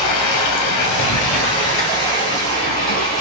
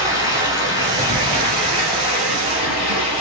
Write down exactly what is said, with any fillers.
(no speech)